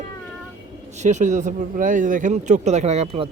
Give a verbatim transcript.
শেষ হয়ে যেতেছে প্রায়। দেখেন চোখটা দেখেন আগে আপনারা,